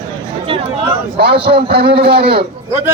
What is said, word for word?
భాష్యం ప్రవీణ్ గారి